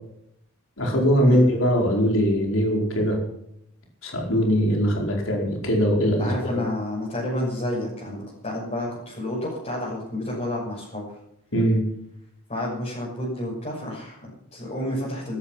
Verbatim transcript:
أخدوها مني بقى وقالوا لي ليه وكده، سألوني ايه اللي خلاك تعمل كده وايه انت عارف، الأسباب. انا انا تقريبا زيك يعني، كنت قاعد بقى كنت في الاوضه، كنت قاعد على الكمبيوتر بلعب مع صحابي، مم. فقعد بشرب بود وبتاع، فراح امي فتحت